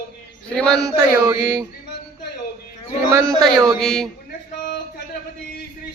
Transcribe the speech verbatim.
श्रीमंत योगी श्रीमंत योगी